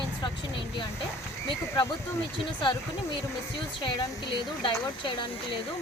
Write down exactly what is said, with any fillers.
Instruction ఏంటి అంటే మీకు ప్రభుత్వం ఇచ్చిన సరుకుని మీరు మిస్యూజ్ చేయడానికి లేదు, డైవర్ట్ చేయడానికి లేదు.